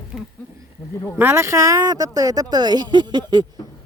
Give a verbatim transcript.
มาแล้วค่ะตับเตยตับเตย